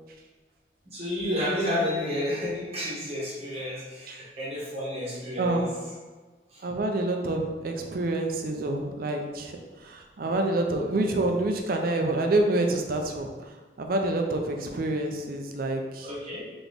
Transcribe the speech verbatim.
So you have you had any any crazy experience, any funny Oh, experience? I've had a lot of experiences. Oh, like I've had a lot of which one, which can I even? I don't know where to start from. I've had a lot of experiences. Like Okay.